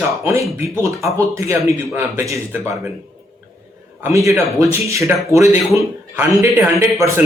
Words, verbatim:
অনেক বিপদ আপদ থেকে আপনি বেঁচে যেতে পারবেন। আমি যেটা বলছি সেটা করে দেখুন, হান্ড্রেডে হান্ড্রেড পার্সেন্ট